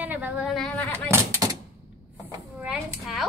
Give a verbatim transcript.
Đây là bà Vượng này, my, my friend's house.